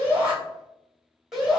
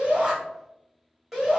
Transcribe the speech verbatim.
(no speech)